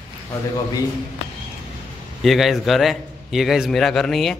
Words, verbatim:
और देखो अभी ये गाइस घर है, ये गाइस मेरा घर नहीं है,